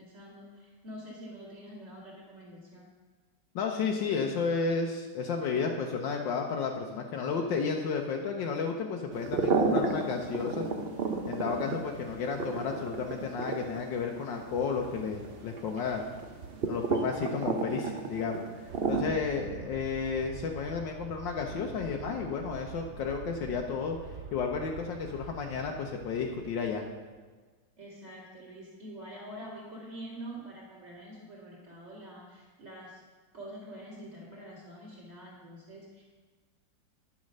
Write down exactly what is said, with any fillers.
pensando. No sé si vos tienes alguna otra recomendación. No, sí, sí, eso es, esas bebidas pues son adecuadas para las personas que no le guste y en su defecto a quien no le guste pues se pueden también comprar unas gaseosas, en dado caso pues que no quieran tomar absolutamente nada que tenga que ver con alcohol o que le, les ponga, los ponga así como felices, digamos. Entonces eh, se pueden también comprar unas gaseosas y demás y bueno, eso creo que sería todo. Igual cualquier cosa que surja mañana pues se puede discutir allá. Exacto, Luis. Igual ahora voy corriendo para comprar en el supermercado la, las cosas que voy a necesitar para el asado michelada. Entonces,